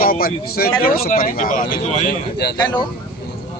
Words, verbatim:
सौ परिवार। हेलो